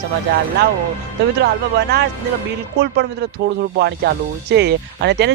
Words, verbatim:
સમાચાર લાવો તો મિત્રો હાલમાં બનાસને બિલકુલ પણ મિત્રો થોડું થોડું પાણી ચાલુ છે અને તેને